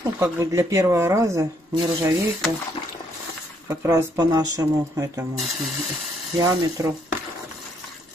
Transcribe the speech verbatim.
Ну, как бы для первого раза, нержавейка, как раз по нашему этому диаметру.